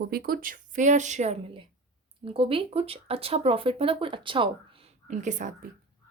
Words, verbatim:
को भी कुछ फेयर शेयर मिले, इनको भी कुछ अच्छा प्रॉफिट मतलब कुछ अच्छा हो इनके साथ भी।